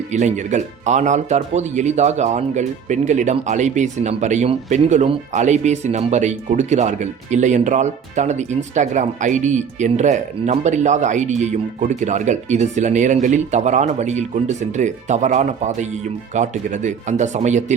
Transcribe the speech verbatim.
இளைஞர்கள். ஆனால் தற்போது எளிதாக ஆண்கள் பெண்களிடம் அலைபேசி நம்பரையும் பெண்களும் அலைபேசி நம்பரை கொடுக்கிறார்கள். இல்லையென்றால் தனது இன்ஸ்டாகிராம் ஐடி என்ற நம்பர் இல்லாத ஐடியையும் கொடுக்கிறார்கள். இது சில நேரங்களில் தவறான வழியில் கொண்டு சென்று தவறான பாதையையும் காட்டுகிறது. அந்த சமயத்தில்